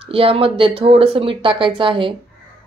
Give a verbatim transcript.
यामध्ये थोडंसं मीठ टाकायचं आहे.